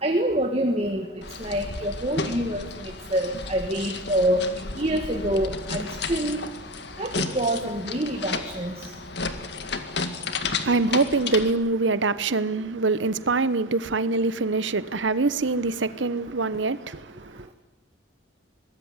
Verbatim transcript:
I know what you mean. It's like a whole universe in itself. I read uh, years ago and still have to pause and reread options. I'm hoping the new movie adaptation will inspire me to finally finish it. Have you seen the second one yet?